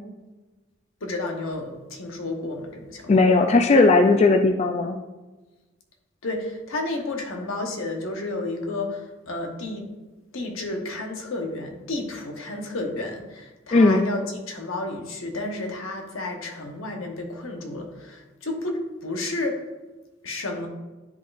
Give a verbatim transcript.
不知道你有听说过吗？这部小说没有，它是来自这个地方吗？对，他那部城堡写的就是有一个呃地地质勘测员、地图勘测员，他要进城堡里去，嗯、但是他在城外面被困住了，就不不是什么